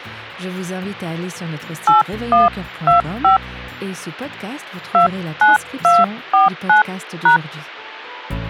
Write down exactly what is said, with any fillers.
Je vous invite à aller sur notre site réveille nos cœurs point com et sous podcast, vous trouverez la transcription du podcast d'aujourd'hui.